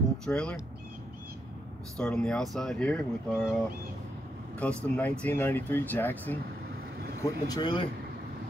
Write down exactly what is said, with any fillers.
pool trailer. We'll start on the outside here with our uh, custom nineteen ninety-three Jackson equipment trailer.